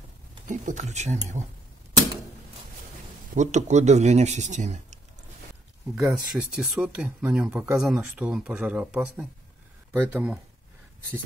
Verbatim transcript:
И подключаем его. Вот такое давление в системе. ГАЗ шестисот, на нем показано, что он пожароопасный. Поэтому в системе